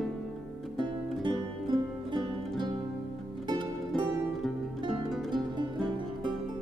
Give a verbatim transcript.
(no speech)